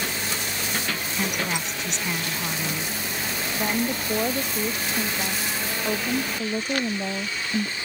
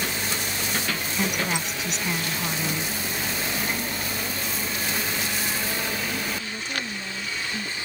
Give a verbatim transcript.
Kent grasped his hand heartily. Then, before the group confessed, opened the little window and